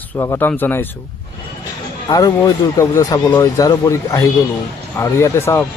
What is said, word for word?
স্বাগতম জনাইছোঁ আৰু মই দুৰ্গা পূজা চাবলৈ জাৰবাৰীত আহি গ'লোঁ আৰু ইয়াতে চাওক